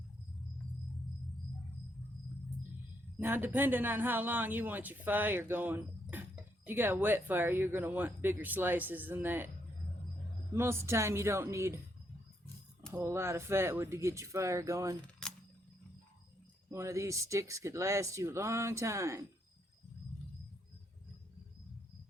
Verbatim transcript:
Now, depending on how long you want your fire going, if you got wet fire, you're going to want bigger slices than that. Most of the time, you don't need a whole lot of fat wood to get your fire going. One of these sticks could last you a long time.